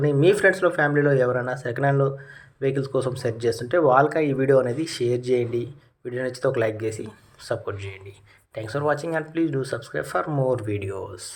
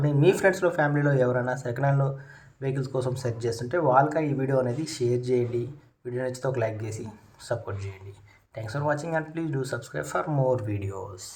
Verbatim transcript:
మీ ఫ్రెండ్స్లో ఫ్యామిలీలో ఎవరైనా సెకండ్ హ్యాండ్లో వెహికల్స్ కోసం సెర్చ్ చేస్తుంటే వాళ్ళకి ఈ వీడియో అనేది షేర్ చేయండి. వీడియో నచ్చితే ఒక లైక్ చేసి సపోర్ట్ చేయండి. Thanks for watching and please do subscribe for more videos.